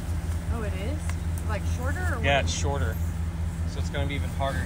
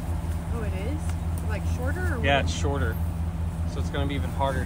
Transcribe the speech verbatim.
Oh, it is? Like shorter? Or yeah, what? It's shorter. So it's going to be even harder.